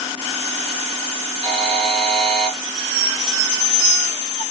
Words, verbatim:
(no speech)